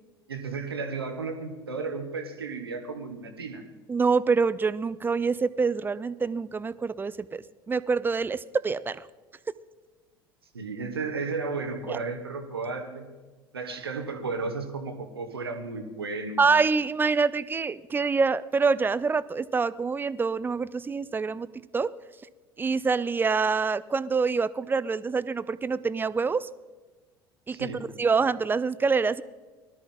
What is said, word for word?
Y entonces el que le ayudaba con la computadora era un pez que vivía como en una tina. No, pero yo nunca vi ese pez, realmente nunca me acuerdo de ese pez. Me acuerdo del estúpido perro. Sí, ese, ese era bueno, Coraje el perro cobarde. Las chicas superpoderosas como Jojojo era muy bueno, muy... Ay, imagínate que, que día, pero ya hace rato estaba como viendo, no me acuerdo si Instagram o TikTok, y salía cuando iba a comprarlo el desayuno porque no tenía huevos, y que entonces Sí. iba bajando las escaleras